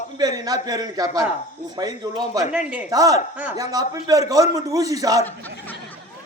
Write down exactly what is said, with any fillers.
அப்பன் பேர் என்ன பேருன்னு கேட்பாரு. உங்க பையன் சொல்லுவான் பாரு, சார் எங்க அப்பன் பேர் கவர்மெண்ட் ஊசி சார்.